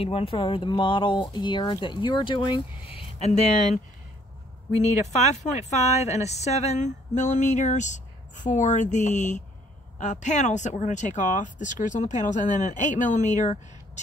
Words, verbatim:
Need one for the model year that you're doing, and then we need a five point five and a seven millimeters for the uh, panels that we're going to take off, the screws on the panels, and then an eight millimeter